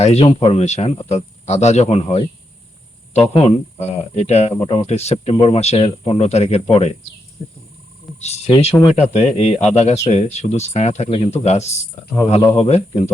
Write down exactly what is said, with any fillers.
rhizome formation অর্থাৎ আদা যখন হয় তখন এটা মোটামুটি সেপ্টেম্বর মাসের পনেরো তারিখের পরে, সেই সময়টাতে এই আদা গাছে শুধু ছায়া থাকলে কিন্তু গাছ ভালো হবে, কিন্তু